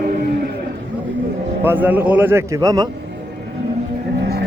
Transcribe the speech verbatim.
Pazarlık olacak gibi ama